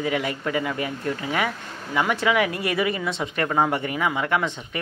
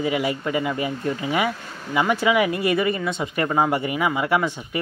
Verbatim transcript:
இதில் like button அப்படியே அனுப்பி விட்டுருங்க. நம்ம சேனலை நீங்கள் இது வரைக்கும் இன்னும் சப்ஸ்கிரைப் பண்ணாமல் பார்க்குறீங்கன்னா மறக்காமல் சப்ஸ்கிரைப்